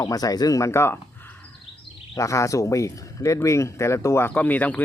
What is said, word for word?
ออกมาใส่ซึ่งมันก็ราคาสูงไปอีกเรดวิงแต่ละตัวก็มีทั้งพื้น